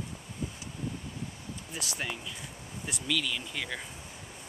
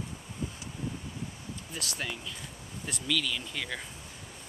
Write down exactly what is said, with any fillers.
this thing, this median here,